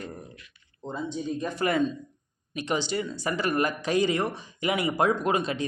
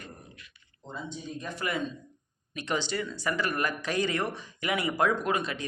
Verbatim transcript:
ஒரு அஞ்சு அடி கேப்பில் நிற்க வச்சுட்டு சென்டரில் நல்லா கயிறையோ இல்லை நீங்கள் பழுப்பு கூட கட்டி